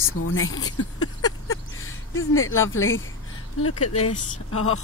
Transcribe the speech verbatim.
this morning. Isn't it lovely? Look at this. Oh.